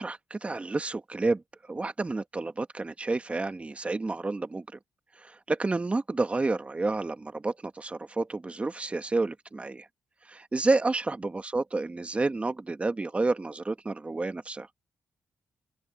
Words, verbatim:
اشرح كده على اللص والكلاب. واحدة من الطلبات كانت شايفة يعني سعيد مهران ده مجرم، لكن النقد غير رأيها لما ربطنا تصرفاته بالظروف السياسية والاجتماعية. ازاي اشرح ببساطة ان ازاي النقد ده بيغير نظرتنا للرواية نفسها؟